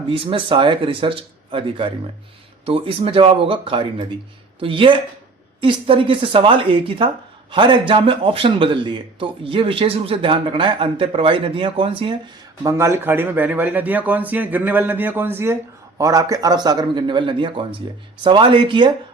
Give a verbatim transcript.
बीस में सहायक रिसर्च अधिकारी में, तो इसमें जवाब होगा खारी नदी। तो ये इस तरीके से सवाल एक ही था, हर एग्जाम में ऑप्शन बदल दिए। तो ये विशेष रूप से ध्यान रखना है। अंत्य प्रवाही नदियां कौन सी हैं, बंगाल की खाड़ी में बहने वाली नदियां कौन सी हैं, गिरने वाली नदियां कौन सी है, और आपके अरब सागर में गिरने वाली नदियां कौन सी है। सवाल एक ही है,